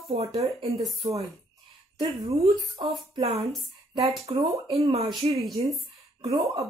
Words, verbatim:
water in the soil. The roots of plants that grow in marshy regions grow